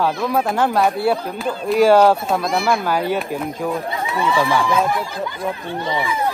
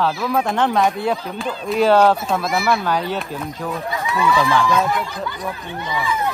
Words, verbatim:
Rumah tanan mati ya tim tu, iya kecamatan mana ya tim cu, pun teman.